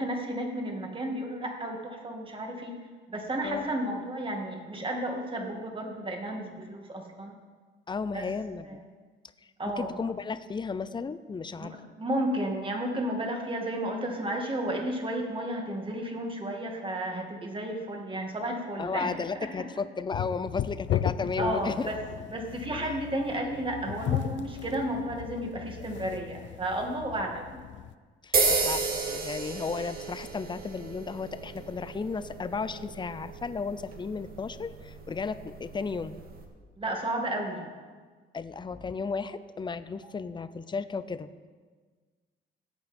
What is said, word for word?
ناس هناك من المكان بيقولوا لأ وتحفة ومش عارف إيه، بس أنا حاسة اه الموضوع يعني مش قادرة أقول سبوبة برضه لإنها مش بفلوس أصلًا، او ما هي بس ما- ممكن تكون آه، مبالغ فيها مثلا، مش م عارفه. ممكن، يعني ممكن مُبالغ فيها زي ما قُلت، بس معلش هو إيه اللي شوية مَيّة هتنزلي فيهم شوية فهتبقي زي الفل يعني صباح الفل. او عضلاتك هتفك بقى ومفاصلك هترجع تمام آه، وكده. بس بس في حد تاني قال لي لأ، هو الموضوع مش كده، الموضوع لازم يبقى فيه استمرارية، فالله أعلم. مش عارفه يعني، هو انا بصراحه استمتعت باليوم ده. هو ت- احنا كنا رايحين مثلا اربعة وعشرين ساعه، عارفه اللي هو مسافرين من اتناشر ورجعنا ت- تاني يوم. لأ، صعب أوي. ال- هو كان يوم واحد مع جروب في ال- في الشركه وكده.